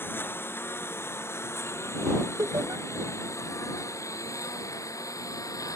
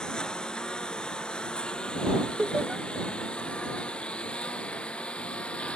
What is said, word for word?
(no speech)